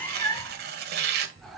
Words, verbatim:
(no speech)